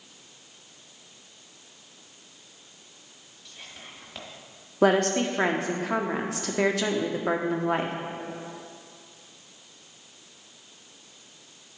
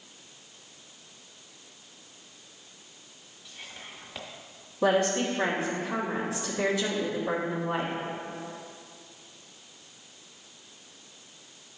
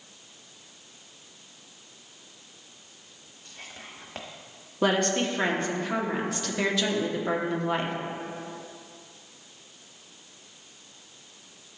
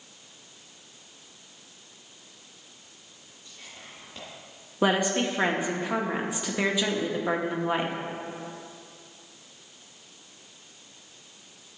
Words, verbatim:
Let us be friends and comrades to bear jointly the burden of life.